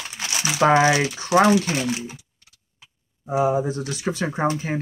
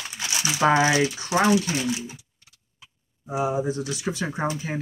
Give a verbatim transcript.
by Crown Candy. Uh, there's a description of Crown Candy.